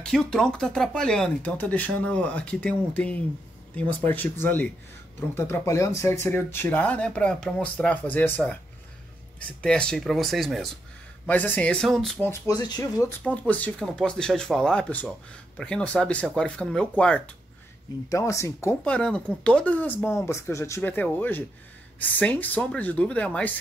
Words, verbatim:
Aqui o tronco está atrapalhando, então está deixando, aqui tem, um, tem, tem umas partículas ali. O tronco está atrapalhando, certo seria tirar, né, para mostrar, fazer essa, esse teste aí para vocês mesmo. Mas assim, esse é um dos pontos positivos. Outros pontos positivos que eu não posso deixar de falar, pessoal, para quem não sabe, esse aquário fica no meu quarto. Então assim, comparando com todas as bombas que eu já tive até hoje, sem sombra de dúvida é a mais